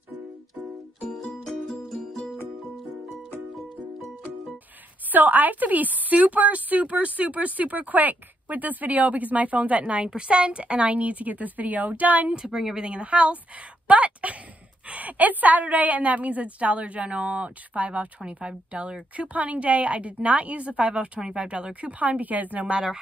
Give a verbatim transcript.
So I have to be super, super, super, super quick with this video because my phone's at nine percent and I need to get this video done to bring everything in the house. But it's Saturday and that means it's Dollar General five off twenty-five dollar couponing day. I did not use the five off twenty-five dollar coupon because no matter